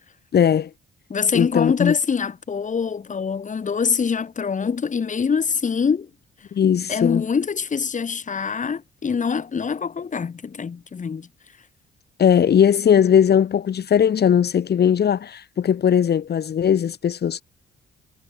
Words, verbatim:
É, Você então, encontra assim a polpa ou algum doce já pronto e mesmo assim é isso. muito difícil de achar e não é, não é qualquer lugar que tem, que vende. É, e assim, às vezes é um pouco diferente, a não ser que vem de lá. Porque, por exemplo, às vezes as pessoas